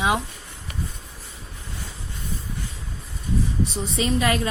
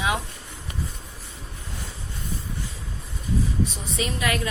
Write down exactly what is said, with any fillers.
now. So same diagram